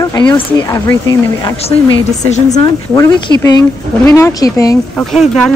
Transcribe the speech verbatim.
and you'll see everything that we actually made decisions on. What are we keeping? What are we not keeping? Okay, that